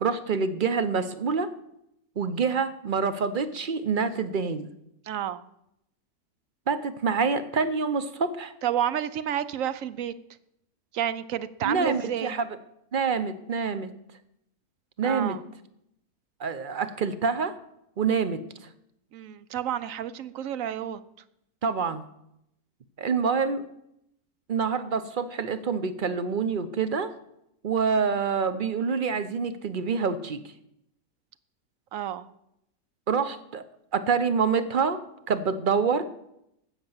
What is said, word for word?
رحت للجهة المسؤولة والجهة ما رفضتش انها تدهاني، اه باتت معايا تاني يوم الصبح. طب وعملت ايه معاكي بقى في البيت؟ يعني كانت عاملة نامت يا ازاي؟ حبيبي، نامت نامت نامت اه اكلتها ونامت امم طبعا يا حبيبتي من كتر العياط. طبعا. المهم النهارده الصبح لقيتهم بيكلموني وكده وبيقولوا لي عايزينك تجيبيها وتيجي. اه رحت اتاري مامتها كانت بتدور